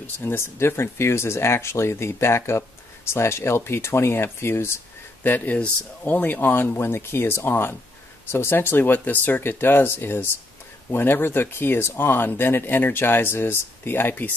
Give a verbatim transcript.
And this different fuse is actually the backup slash L P twenty amp fuse that is only on when the key is on. So essentially what this circuit does is whenever the key is on, then it energizes the I P